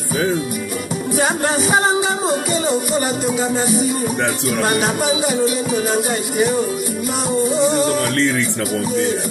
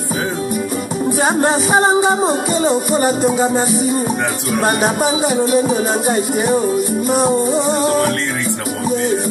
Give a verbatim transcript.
Nzambe asalanga mokele okola tonga masini banda banga lolendo na ngai te o ima o lyrics na